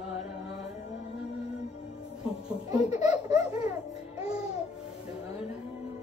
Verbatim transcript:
(no speech)